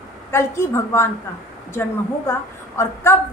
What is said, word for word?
कल्कि भगवान का जन्म होगा और कब